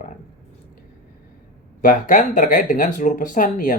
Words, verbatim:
Bahkan terkait dengan seluruh pesan yang